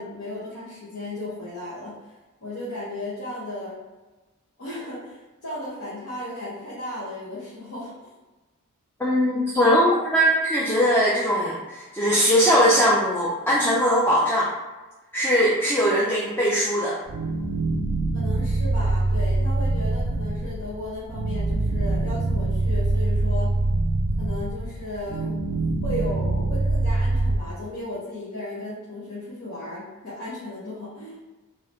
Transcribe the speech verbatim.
没有多长时间就回来了，我就感觉这样的这样的反差有点太大了，有的时候。嗯，可能他们是觉得这种就是学校的项目安全更有保障，是是有人给你背书的。可能是吧，对，他会觉得可能是德国那方面就是邀请我去，所以说可能就是会有会更加安全吧，总比我自己一个人跟同学出去玩儿要安全的多。